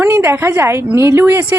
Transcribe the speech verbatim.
তখনই দেখা যায় নীলু এসে